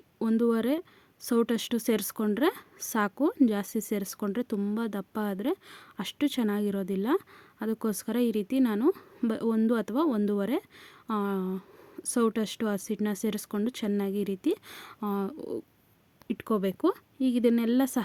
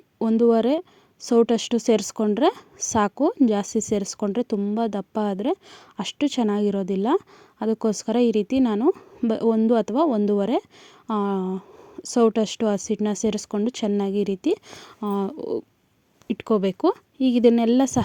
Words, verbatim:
ಒಂದೂವರೆ ಸೌಟಷ್ಟು ಸೇರಿಸ್ಕೊಂಡ್ರೆ ಸಾಕು. ಜಾಸ್ತಿ ಸೇರಿಸ್ಕೊಂಡ್ರೆ ತುಂಬ ದಪ್ಪ ಆದರೆ ಅಷ್ಟು ಚೆನ್ನಾಗಿರೋದಿಲ್ಲ. ಅದಕ್ಕೋಸ್ಕರ ಈ ರೀತಿ ನಾನು ಬ ಒಂದು ಅಥವಾ ಒಂದೂವರೆ ಸೌಟಷ್ಟು ಹಸಿಟ್ಟನ್ನ ಸೇರಿಸ್ಕೊಂಡು ಚೆನ್ನಾಗಿ ಈ ರೀತಿ ಇಟ್ಕೋಬೇಕು. ಈಗ ಇದನ್ನೆಲ್ಲ ಸಹ